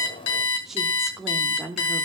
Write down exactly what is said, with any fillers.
she exclaimed under her